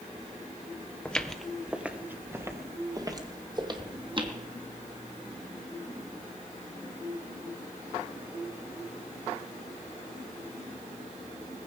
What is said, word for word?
(no speech)